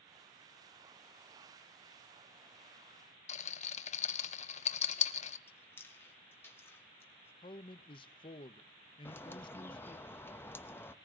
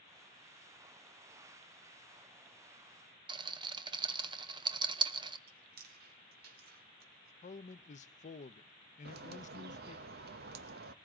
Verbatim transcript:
Parliament is full of it, and it makes me sick.